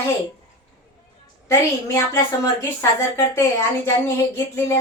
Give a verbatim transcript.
आहे तरी मी आपल्या समोर गीत सादर करते आणि ज्यांनी हे गीत लिहिले